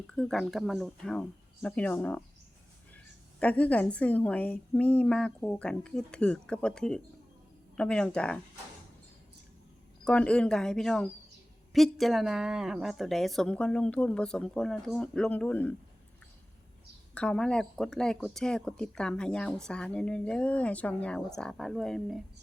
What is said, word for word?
คือกันกับมนุษย์เฮาแล้วพี่น้องเนาะก็คือกันซื้อหวยมีมาคู่กันคือถูกกับบ่ถูกแล้วพี่น้องจ๋าก่อนอื่นก็ให้พี่น้องพิจารณาว่าตัวใดสมควรลงทุนบ่สมควรลงทุนเข้ามาแล้วกดไลค์กดแชร์กดติดตามให้ยาอุตสาหะเนี่ยเด้อให้ช่องยาอุตสาหะพารวยนำเนี่ย